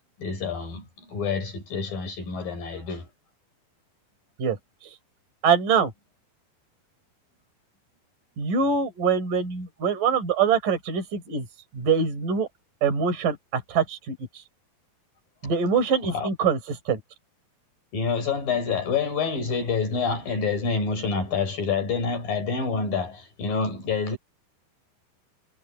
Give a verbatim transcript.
this um weird situationship more than I do. Yes. And now you when when you when one of the other characteristics is there is no emotion attached to it. The emotion is Wow. inconsistent. You know, sometimes uh, when when you say there's no uh, there's no emotion attached to that, then I, I then wonder, you know, there's